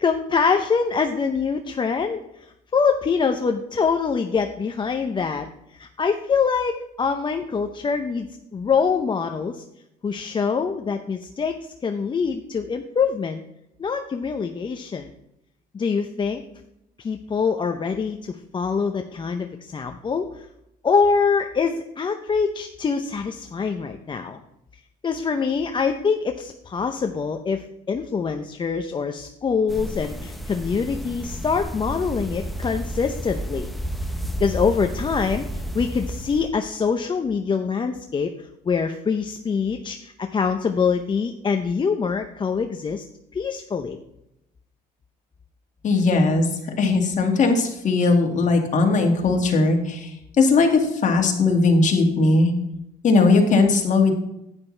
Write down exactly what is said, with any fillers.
Compassion as the new trend? Filipinos would totally get behind that. I feel like online culture needs role models who show that mistakes can lead to improvement, not humiliation. Do you think people are ready to follow that kind of example? Or is outrage too satisfying right now? Because for me, I think it's possible if influencers or schools and communities start modeling it consistently. Because over time, we could see a social media landscape where free speech, accountability, and humor coexist peacefully. Yes, I sometimes feel like online culture is like a fast moving jeepney. You know, you can't slow it